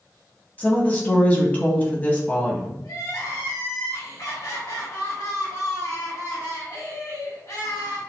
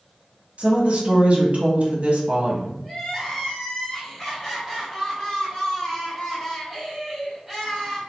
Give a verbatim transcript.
Some of the stories were told for this volume.